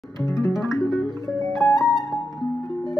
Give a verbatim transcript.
(no speech)